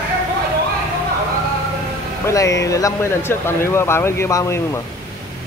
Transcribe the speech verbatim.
Bên này năm mươi lần trước, còn cái bán bên kia ba mươi mà.